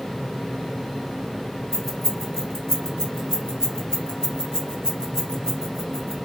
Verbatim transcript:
(no speech)